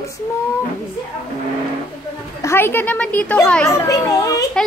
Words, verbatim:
Mo. Hi ka naman dito, hi. Hello.